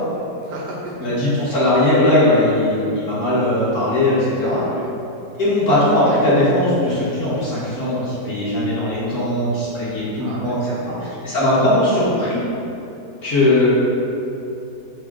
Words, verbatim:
Il m'a dit: «Ton salarié, voilà, il il m'a mal, heu, parlé et cetera» et mon patron a pris la défense de ce client. C'est un client qui payait jamais dans les temps, qui se plaignait tout le Ah temps et ouais. cetera et ça m'a vraiment surpris que